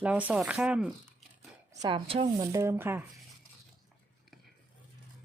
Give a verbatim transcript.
เราสอดข้ามสามช่องเหมือนเดิมค่ะ